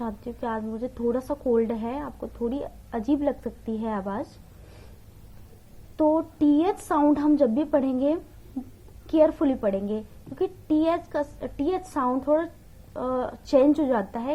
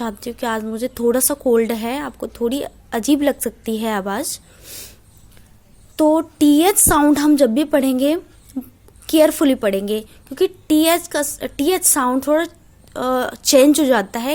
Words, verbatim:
जानती हूँ कि आज मुझे थोड़ा सा कोल्ड है, आपको थोड़ी अजीब लग सकती है आवाज़। तो टी एच साउंड हम जब भी पढ़ेंगे केयरफुली पढ़ेंगे, क्योंकि टी एच का टी एच साउंड थोड़ा चेंज हो जाता है